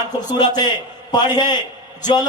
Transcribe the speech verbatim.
खूबसूरत है, पढ़े जो